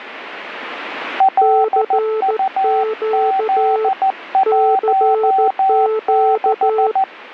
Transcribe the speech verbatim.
(no speech)